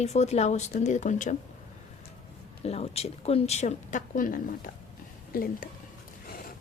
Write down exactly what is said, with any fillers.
Three fourth లాగా వస్తుంది. ఇది కొంచెం ఇలా వచ్చింది, కొంచెం తక్కువ ఉందన్నమాట లెంత్.